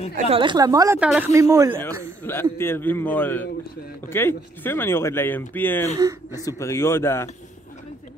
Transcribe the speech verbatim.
אתה הולך למול, אתה הולך ממול. ל-טי אל וי מול. אוקיי? לפעמים אני יורד ל-איי אם פי אם, לסופר יודה.